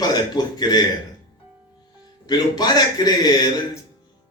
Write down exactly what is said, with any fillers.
para después creer. Pero para creer